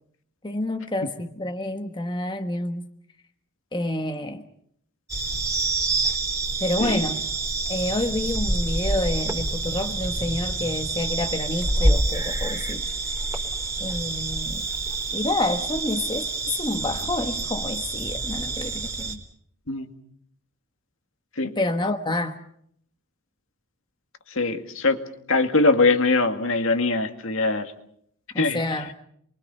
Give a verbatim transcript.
Tengo casi treinta años. Eh, pero bueno, eh, hoy vi un video de, de Futurock de un señor que decía que era peronista y bostero, pobrecito. Eh, y nada, yo me dice, es, es un bajón, es como decir, no, no te crees que- Mm, Sí, Pero no, está. sí, yo calculo porque es medio una ironía estudiar. O sea.